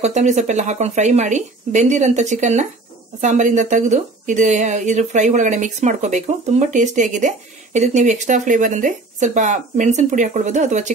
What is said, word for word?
ಕೊತ್ತಂಬರಿ ಸೊಪ್ಪೆಲ್ಲ ಹಾಕೊಂಡು ಫ್ರೈ ಮಾಡಿ ಬೆಂದಿರಂತ ಚಿಕನ್ ನ ಸಾಂಬಾರಿಂದ ತೆಗೆದು ಇದು ಇದ್ರ ಫ್ರೈ ಒಳಗಡೆ ಮಿಕ್ಸ್ ಮಾಡ್ಕೋಬೇಕು. ತುಂಬಾ ಟೇಸ್ಟಿಯಾಗಿದೆ. ಇದಕ್ಕೆ ನೀವು ಎಕ್ಸ್ಟ್ರಾ ಫ್ಲೇವರ್ ಅಂದ್ರೆ ಸ್ವಲ್ಪ ಮೆಣಸಿನ ಪುಡಿ ಹಾಕೊಳ್ಬಹುದು ಅಥವಾ